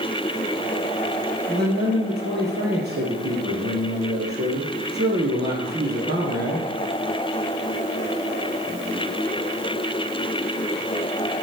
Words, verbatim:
And then November twenty-third, said the people bringing on their tree. Surely will not refuse a comrade.